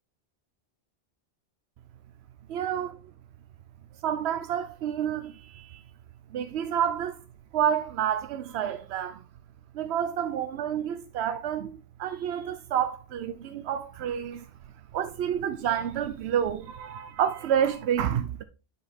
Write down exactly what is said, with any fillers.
You know, sometimes I feel bakeries have this quiet magic inside them because the moment you step in and hear the soft clinking of trays or seeing the gentle glow of fresh baked